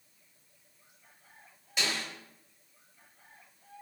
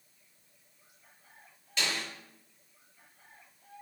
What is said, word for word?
(no speech)